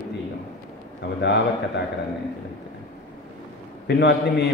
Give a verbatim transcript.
තියෙනවා. කවදාවත් කතා කරන්නේ නැහැ කියලා හිතනවා. පින්වත්නි මේ